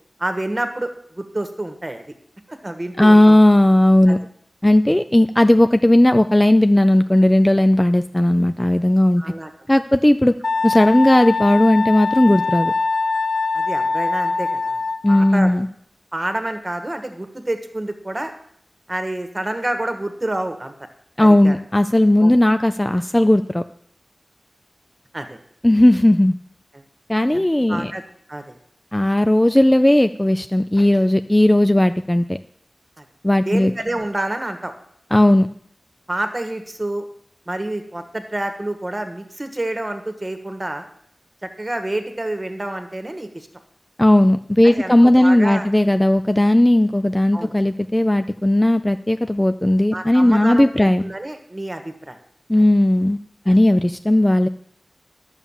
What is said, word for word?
ఆ విన్నప్పుడు గుర్తొస్తూ ఉంటాయి అది. వింటూ ఆ! ఉంటాం. అవును. అది. అంటే ఇ అది ఒకటి విన్నా ఒక లైన్ విన్నాననుకోండి రెండో లైన్ పాడేస్తాననమాట. ఆ విధంగా ఉంటాయి. అలాగా. కాకపోతే ఇప్పుడు నువ్వు సడెన్‌గా అది పాడు అంటే మాత్రం గుర్తురాదు. అది ఎవరైనా అంతే కదా! పాట హ్మ్. పాడమని కాదు. అంటే గుర్తు తెచ్చుకుందుకు కూడా అది సడెన్‌గా కూడా గుర్తు రావు అంత అవును. సరిగ్గాను. అసలు ముందు ఓహ్! నాకస అస్సలు గుర్తురావు. అదే. కానీ ఎంతో బాగా అదే. ఆ రోజుల్లవే ఎక్కువిష్టం. ఈ రోజు ఈ రోజు వాటికంటే. అదే. వాటిని దేనికదే ఉండాలని అంటావు. అది. అవును. పాత హిట్సు మరియు ఈ కొత్త ట్రాకులు కూడా మిక్స్ చేయడం అంటూ చేయకుండా చక్కగా వేటికవి వినడం అంటేనే నీకిష్టం. అవును. అది వేటి ఎంతో కమ్మదనం బాగా వాటిదే గదా! ఒకదాన్ని ఇంకొక దాంతో అవును. కలిపితే వాటికున్న ప్రత్యేకత పోతుంది ఆ అని నా కమ్మదనం అభిప్రాయం. పోతుందని నీ అభిప్రాయం. అది. హ్మ్. కానీ అది. ఎవరిష్టం వాళ్ళది.